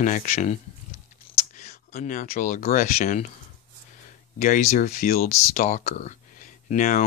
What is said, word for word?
connection, unnatural aggression, geyser field stalker. Now